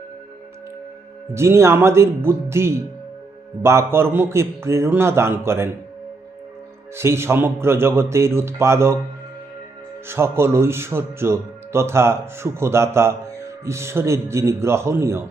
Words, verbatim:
যিনি আমাদের বুদ্ধি বা কর্মকে প্রেরণা দান করেন, সেই সমগ্র জগতের উৎপাদক, সকল ঐশ্বর্য তথা সুখদাতা ঈশ্বরের যিনি গ্রহণীয়,